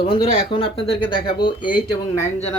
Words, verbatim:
তো বন্ধুরা এখন আপনাদেরকে দেখাবো এইট এবং নাইন জানা